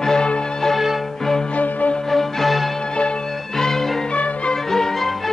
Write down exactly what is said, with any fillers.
(no speech)